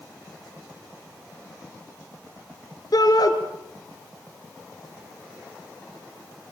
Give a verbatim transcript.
Philip!